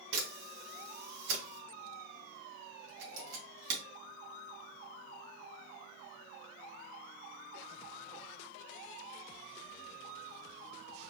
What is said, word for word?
(no speech)